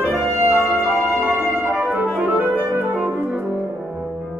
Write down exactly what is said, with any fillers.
(no speech)